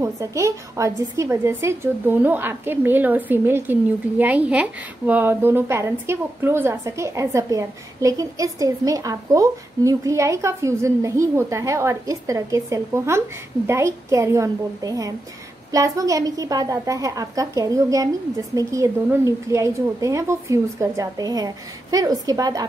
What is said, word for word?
हो सके और जिसकी वजह से जो दोनों आपके मेल और फीमेल की न्यूक्लियाई हैं वो दोनों पेरेंट्स के वो क्लोज आ सके एज अ पेयर। लेकिन इस स्टेज में आपको न्यूक्लियाई का फ्यूजन नहीं होता है और इस तरह के सेल को हम डाइकैरियन बोलते हैं। प्लाज्मोगैमी के बाद आता है आपका कैरियोगैमी, जिसमें कि ये दोनों न्यूक्लियाई जो होते हैं वो फ्यूज कर जाते हैं। फिर उसके बाद